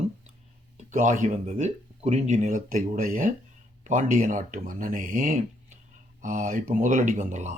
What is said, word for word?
ஆகி வந்தது. குறிஞ்சி நிலத்தை உடைய பாண்டிய நாட்டு மன்னனே. இப்போ முதலடிக்கு வந்துடலாம்.